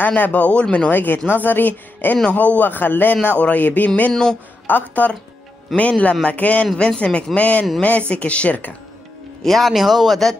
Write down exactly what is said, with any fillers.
انا بقول من وجهة نظري ان هو خلانا قريبين منه اكتر من لما كان فينس ماكمان ماسك الشركة. يعني هو ده